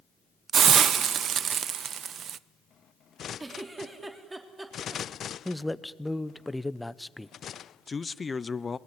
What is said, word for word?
His lips moved, but he did not speak. Two spheres revolve.